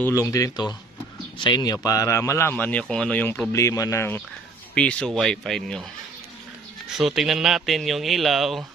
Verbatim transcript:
tulong din ito sa inyo para malaman niyo kung ano yung problema ng piso wifi nyo. So tingnan natin yung ilaw.